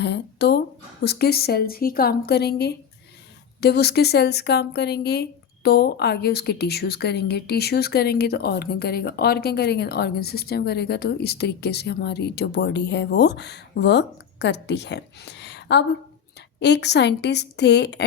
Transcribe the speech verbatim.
है तो उसके सेल्स ही काम करेंगे। जब उसके सेल्स काम करेंगे तो आगे उसके टिश्यूज़ करेंगे, टिश्यूज़ करेंगे तो ऑर्गन करेगा, ऑर्गन करेंगे तो ऑर्गन सिस्टम करेगा। तो इस तरीके से हमारी जो बॉडी है वो वर्क करती है। अब एक साइंटिस्ट थे